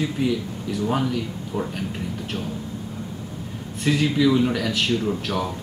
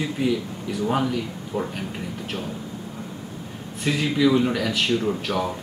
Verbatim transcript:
C G P A is only for entering the job. C G P A will not ensure your job.